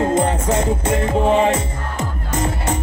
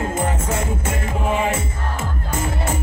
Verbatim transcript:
Playboy.